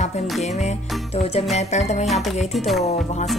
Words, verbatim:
यहाँ पे हम गए हुए हैं। तो जब मैं पहले दफ़ा यहाँ पे गई थी तो वहाँ से